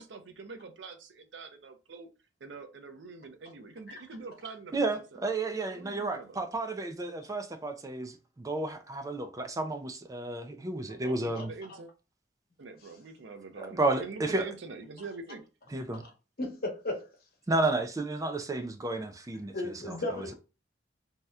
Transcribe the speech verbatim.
stuff you can make a plan sitting down in a clothes in a in a room in anywhere. You can you can do a plan. In a yeah, uh, yeah, yeah. No, you're right. Part part of it is the, the first step I'd say is go ha have a look. Like someone was, uh, who was it? There was um. The internet, bro. We can have the bro, you if you internet, you can see everything. Here you go. No, no, no. It's, it's not the same as going and feeding it to yourself. It's